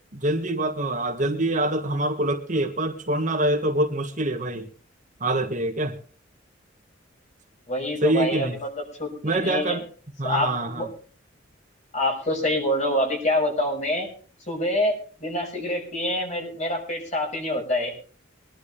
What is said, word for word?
जल्दी बात आ, जल्दी आदत हमारे को लगती है, पर छोड़ना रहे तो बहुत मुश्किल है भाई। आदत है क्या? वही तो सही है भाई, कि अभी नहीं? मतलब छूट मैं क्या ये कर, हाँ आप हाँ हाँ। आप तो सही बोल रहे हो। अभी क्या बताऊं मैं, सुबह बिना सिगरेट पिए मेरे मेरा पेट साफ ही नहीं होता है।